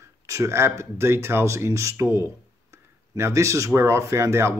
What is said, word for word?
to app details in store. Now this is where I found out